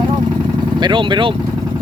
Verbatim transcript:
ไปร่มไปร่ม